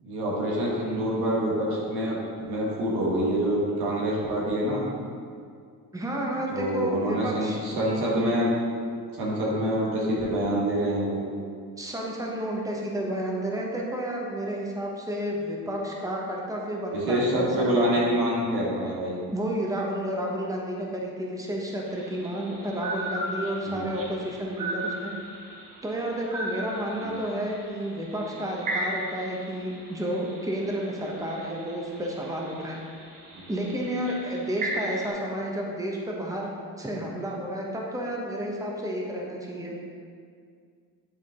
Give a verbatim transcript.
ये ऑपरेशन सिंदूर पर विपक्ष ने में फूट हो गई है, जो कांग्रेस पार्टी है ना। हाँ हाँ, तो देखो उन्होंने सं, विपक्ष। संसद में संसद में उल्टे सीधे बयान दे रहे हैं वो। संसद में उल्टे सीधे बयान दे रहे हैं। देखो यार, मेरे हिसाब से विपक्ष का कर्तव्य बनता विशेष है सत्र ऐसा। बुलाने की मांग कर रहा है भाई। वही राहुल राहुल गांधी ने करी थी विशेष सत्र की मांग, राहुल गांधी और सारे हम्म। ओपोजिशन लीडर्स ने। तो यार देखो, मेरा मानना तो है कि विपक्ष का अधिकार होता है कि जो केंद्र में सरकार है वो उस पर सवाल उठाए। लेकिन यार, देश का ऐसा समय है जब देश पे बाहर से हमला हो रहा है, तब तो यार मेरे हिसाब से एक रहना चाहिए।